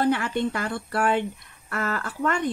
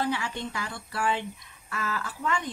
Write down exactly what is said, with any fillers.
na ating tarot card uh, Aquarius.